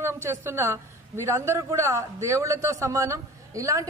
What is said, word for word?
చేస్తున్న మీరందరూ కూడా దేవుళ్ళతో సమానం. ఇలాంటి